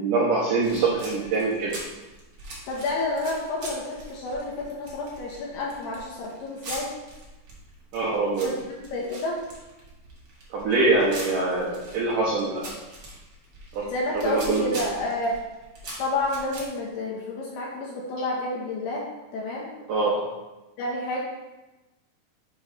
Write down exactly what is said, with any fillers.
من اربع سنين بالظبط كانت بتعمل كده. صدقني ان انا الفتره اللي فاتت في الشهر اللي فاتت انا صرفت عشرين ألف معرفش صرفتهم ازاي. اه والله زي كده. طب ليه يعني ايه اللي حصل ده؟ زي ما انت قلت كده آه طبعا لازم الفلوس معاك فلوس بتطلع جانب لله، تمام؟ اه تاني حاجه